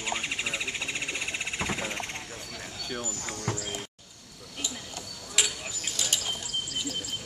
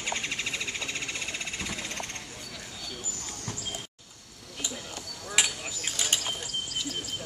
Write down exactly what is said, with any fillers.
Chill until we're ready.